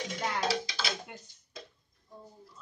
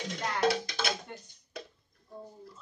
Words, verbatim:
bad like this.